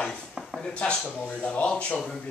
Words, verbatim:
and a testimony that all children be